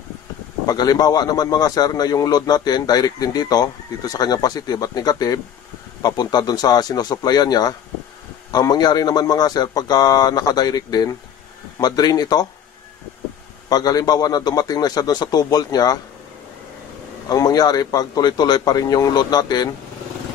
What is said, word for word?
Pag halimbawa naman mga sir na yung load natin direct din dito, dito sa kanyang positive at negative, papunta dun sa sinusuplayan niya, ang mangyari naman mga sir, pagka naka-direct din, madrain ito. Pag halimbawa na dumating na siya dun sa two volt niya, ang mangyari, pag tuloy-tuloy pa rin yung load natin,